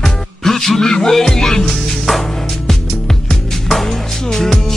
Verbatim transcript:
Picture me rolling.